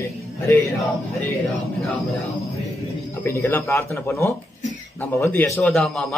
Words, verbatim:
ஹரே ராம் ஹரே ராம் ராம் ராம் ஹரே. அப்ப இன்னைக்கு எல்லாம் பிரார்த்தனை பண்ணுவோம். நம்ம வந்து யசோதா மாமா